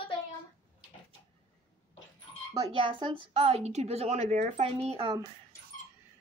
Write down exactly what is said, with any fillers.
Bam. But yeah, since uh, YouTube doesn't want to verify me, um,